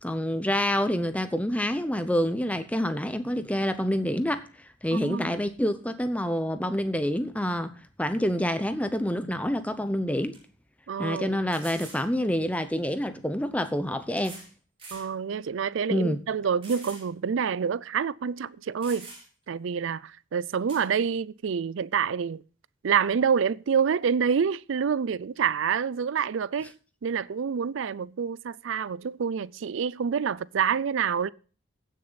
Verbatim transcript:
Còn rau thì người ta cũng hái ở ngoài vườn, với lại cái hồi nãy em có liệt kê là bông điên điển đó, thì Ờ. hiện tại bây chưa có tới mùa bông điên điển, ờ, khoảng chừng vài tháng nữa tới mùa nước nổi là có bông điên điển. Ờ. À, cho nên là về thực phẩm như vậy là chị nghĩ là cũng rất là phù hợp với em. Ờ, nghe chị nói thế là yên Ừm. tâm rồi, nhưng có một vấn đề nữa khá là quan trọng chị ơi. Tại vì là, ờ, sống ở đây thì hiện tại thì làm đến đâu là em tiêu hết đến đấy ấy, lương thì cũng chả giữ lại được ấy. Nên là cũng muốn về một khu xa xa một chút, khu nhà chị ấy, không biết là vật giá như thế nào?